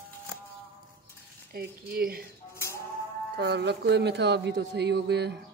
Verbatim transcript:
एक ये था, रखो में था, अभी तो सही हो गया।